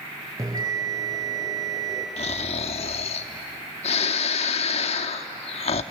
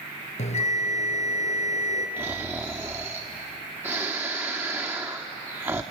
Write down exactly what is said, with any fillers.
(no speech)